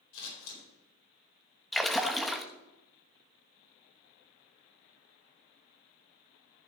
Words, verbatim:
(no speech)